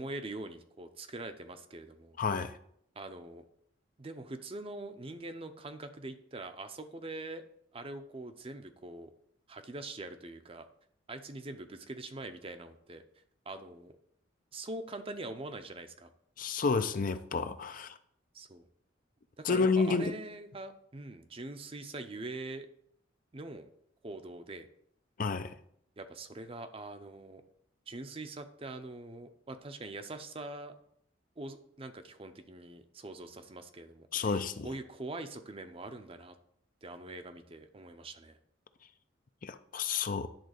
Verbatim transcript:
思えるようにこう作られてますけれども、はい。あの、でも普通の人間の感覚で言ったら、あそこであれをこう全部こう吐き出してやるというか、あいつに全部ぶつけてしまえみたいなのって、あの、そう簡単には思わないじゃないですか。そうですね。やっぱ、そう。だ普通のからなんかあ人間で、れが、うん、純粋さゆえの行動で、はい。やっぱそれが、あの、純粋さってあの、まあ、確かに優しさをなんか基本的に想像させますけれども、そうですね。こういう怖い側面もあるんだなってあの映画見て思いましたね。いや、そう。